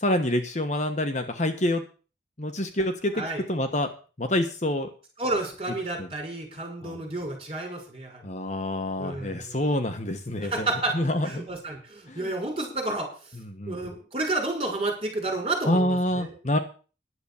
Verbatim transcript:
さらに歴史を学んだり、なんか背景をの知識をつけて聞くと、はい。またまた一層その深みだったり、感動はい。の量が違いますね、やはり。うああ、え、ん。そうなんですね。まさに。いやいや、ほんとすだから、うんうんうん。うん、これからどんどんハマっていくだろうなと思いますああ、ね。な